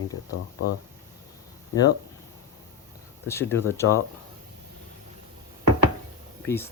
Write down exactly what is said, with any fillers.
But yep, this should do the job. Peace.